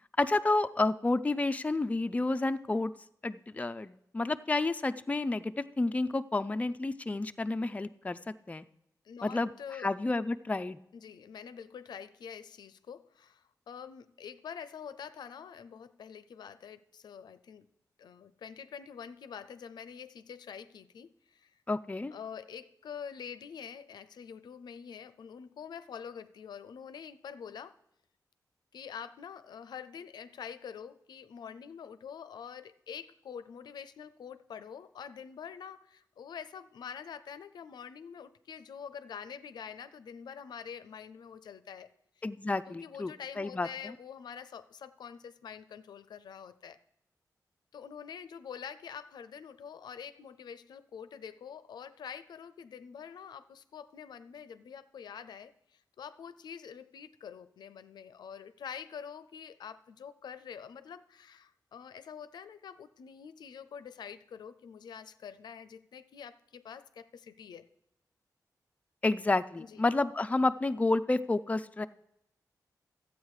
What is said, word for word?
अच्छा तो अ, motivation videos and quotes अ, ड अ, मतलब क्या ये सच में नेगेटिव थिंकिंग को परमानेंटली चेंज करने में हेल्प कर सकते हैं? मतलब not have you ever tried? जी, मैंने बिल्कुल ट्राई किया इस चीज़ को। अम, एक बार ऐसा होता था ना, बहुत पहले की बात है, it's I think a, twenty twenty one की बात है जब मैंने ये चीज़ें ट्राई की थी। ओके, अ, एक लेडी है, एक्चुअली यूट्यूब में ही है, उन उनको मैं फ़ॉलो करती हूँ और उन्होंने एक बार बोला कि आप ना अ, हर दिन अ, ट्राई करो कि मॉर्निंग में उठो और एक कोट, मोटिवेशनल कोट पढ़ो और दिन भर ना, वो ऐसा माना जाता है ना कि हम मॉर्निंग में उठ के जो अगर गाने भी गाए ना तो दिन भर हमारे माइंड में वो चलता है, एग्ज़ैक्टली क्योंकि वो ट्रू, जो टाइम सही होता बात है है। वो हमारा सब सबकॉन्शियस माइंड कंट्रोल कर रहा होता है। तो उन्होंने जो बोला कि आप हर दिन उठो और एक मोटिवेशनल कोट देखो और ट्राई करो कि दिन भर ना आप उसको अपने मन में जब भी आपको याद आए, तो आप वो चीज़ रिपीट करो अपने मन में और ट्राई करो कि आप जो कर रहे हो, मतलब अ, ऐसा होता है ना कि आप उतनी ही चीज़ों को डिसाइड करो कि मुझे आज करना है जितने की आपके पास कैपेसिटी है। एग्ज़ैक्टली जी। मतलब हम अपने गोल पे फ़ोकस्ड रहे